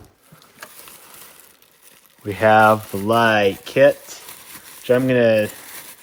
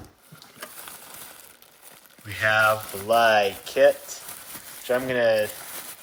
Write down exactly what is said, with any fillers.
We have the light kit, which I'm gonna